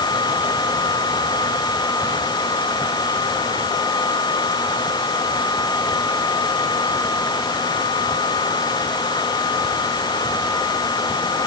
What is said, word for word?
(no speech)